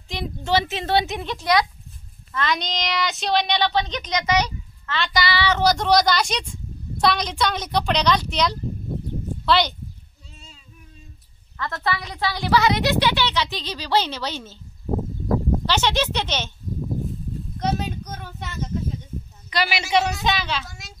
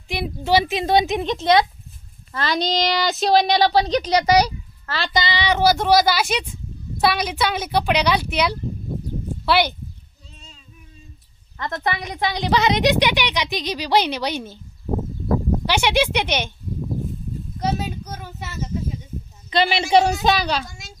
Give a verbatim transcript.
तीन दोन तीन दोन तीन घेतल्यात आणि शिवण्याला पण घेतल्यात आहे. आता रोज रोज अशीच चांगली चांगली कपडे घालतील होय. आता चांगली चांगली भारी दिसते ते का तिघी बी बहिणी बहिणी कशा दिसते ते कमेंट करून सांगा. कशा दिसते कमेंट करून सांगा.